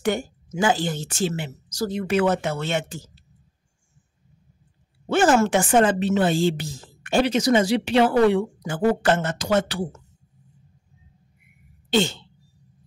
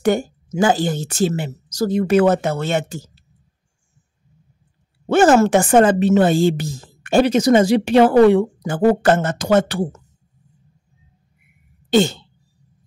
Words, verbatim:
te na héritier même. Soki upe wata oyati. Wera mutasala bino ayebi. Ayebi ke so na zwi pion oyo na ko kanga trois trous. Eh.